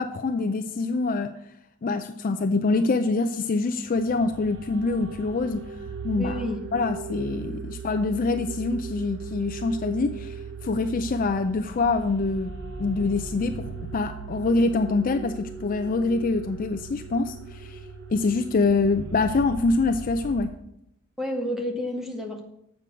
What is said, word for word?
prendre des décisions, heu, bah, s enfin, ça dépend lesquelles. Je veux dire, si c'est juste choisir entre le pull bleu ou le pull rose, bon, Oui, bah, oui. voilà, c'est je parle de vraies décisions qui qui changent ta vie. Faut réfléchir à deux fois avant de de décider pour pas regretter en tant que tel, parce que tu pourrais regretter de tenter aussi, je pense. Et c'est juste, heu, bah, faire en fonction de la situation, ouais. Ouais, ou regretter même juste d'avoir